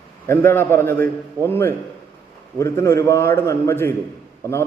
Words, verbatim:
എന്താണ് പറഞ്ഞത്? ഒന്ന്, ഒരുത്തിന് ഒരുപാട് നന്മ ചെയ്തു. ഒന്നാമത്തെ